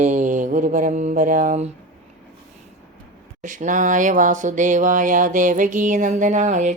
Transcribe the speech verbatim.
ഗുരുപരമ്പരാം. കൃഷ്ണായ വാസുദേവായ ദേവകീനന്ദനായ